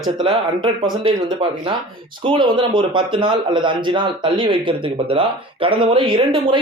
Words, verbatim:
பட்சத்தில் hundred percentage வந்து பார்த்தீங்கன்னா ஸ்கூலை வந்து நம்ம ஒரு பத்து நாள் அல்லது அஞ்சு நாள் தள்ளி வைக்கிறதுக்கு பதிலாக கடந்த முறை இரண்டு முறை